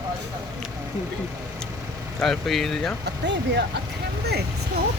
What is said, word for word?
잘보이느냐? Baby, I can't stop.